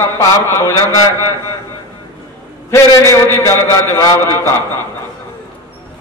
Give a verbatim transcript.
ਭਾਵਕ ਹੋ ਜਾਂਦਾ ਹੈ। फिर इन्हें उसकी गल का जवाब दिता